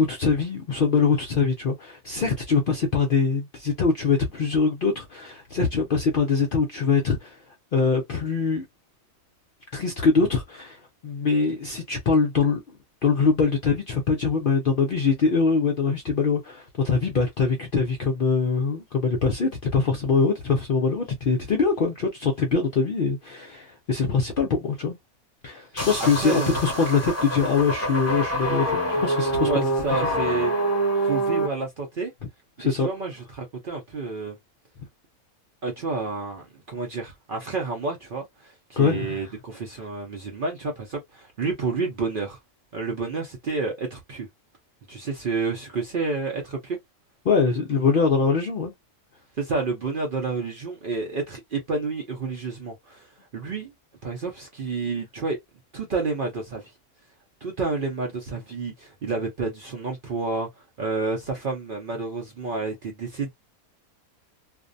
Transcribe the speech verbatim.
toute sa vie ou soit malheureux toute sa vie, tu vois. Certes, tu vas passer par des, des états où tu vas être plus heureux que d'autres. Certes, tu vas passer par des états où tu vas être euh, plus triste que d'autres. Mais si tu parles dans le, dans le global de ta vie, tu vas pas dire, ouais, bah, dans ma vie j'ai été heureux, ouais, dans ma vie j'étais malheureux. Dans ta vie, bah, t'as vécu ta vie comme, euh, comme elle est passée, t'étais pas forcément heureux, t'étais pas forcément malheureux, t'étais, t'étais bien, quoi. Tu vois, tu te sentais bien dans ta vie et, et c'est le principal pour moi, tu vois. Je pense que c'est un peu trop se prendre la tête de dire, ah ouais, je suis heureux, je suis malheureux. Je pense que c'est trop se Ouais, prendre. c'est ça, c'est. Faut vivre à l'instant T. C'est Et tu ça. vois, moi, je vais te raconter un peu. euh, euh, tu vois, un- comment dire, un frère à moi, tu vois, qui Ouais, est de confession euh, musulmane, tu vois, par exemple, lui, pour lui, le bonheur. Euh, Le bonheur, c'était euh, être pieux. Tu sais ce, ce que c'est euh, être pieux? ouais, le bonheur dans la religion, ouais. C'est ça, le bonheur dans la religion et être épanoui religieusement. Lui, par exemple, ce qui, tu vois, tout allait mal dans sa vie. Tout allait mal dans sa vie. Il avait perdu son emploi. Euh, sa femme, malheureusement, elle a été décédée.